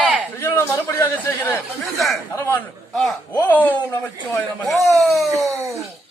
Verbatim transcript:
மறுபடியாக செய்கிறேன். ஓம் நமச்சிவாய நமக.